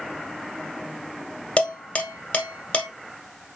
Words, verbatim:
(no speech)